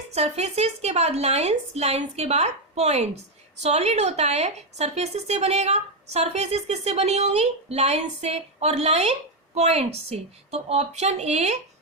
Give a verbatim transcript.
Surfaces के बाद lines, lines के बाद पॉइंट्स। सॉलिड होता है सरफेसेस से बनेगा, सरफेसेस किससे बनी होंगी? लाइन से, और लाइन पॉइंट से। तो ऑप्शन ए